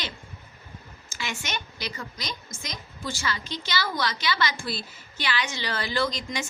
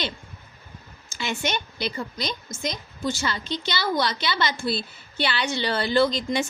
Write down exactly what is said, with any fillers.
ऐसे लेखक ने उसे पूछा कि क्या हुआ, क्या बात हुई कि आज लोग इतने